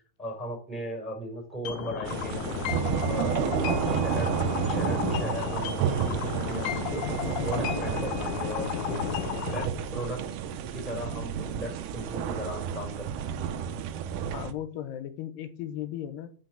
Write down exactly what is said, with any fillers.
अ, हम अपने अ, बिज़नेस को और बढ़ाएँगे। अ, शहर शहर शहर बड़ी बड़ी बड़ी सिटियों में उसको और एक्सपेंड कर पाएँगे और एक बेस्ट प्रोडक्ट की तरह हम एक बेस्ट कंपनी की तरह हम काम कर पाएँगे। हाँ, वो तो है, लेकिन एक चीज़ ये भी है ना